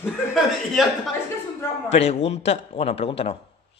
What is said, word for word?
Y ya está. Es que es un trauma. Pregunta... Bueno, pregunta no.